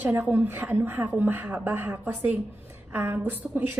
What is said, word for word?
siya na kung ano ha, kung mahaba ha, kasi uh, gusto kong i-share